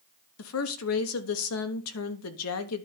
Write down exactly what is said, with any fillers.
The first rays of the sun turned the jagged